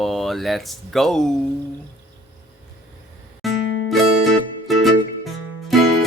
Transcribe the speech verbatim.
So, let's go!